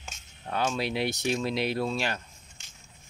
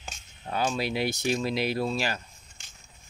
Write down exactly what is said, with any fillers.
Đó, mini siêu mini luôn nha.